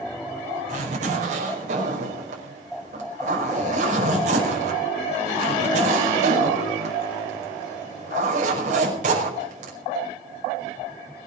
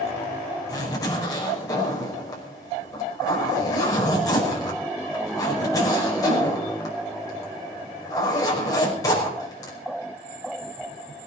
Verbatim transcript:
(no speech)